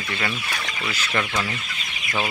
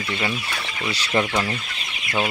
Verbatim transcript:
দিবেন পরিষ্কার পানি।